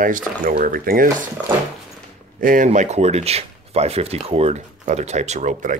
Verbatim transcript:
Know where everything is, and my cordage, five fifty cord, other types of rope that I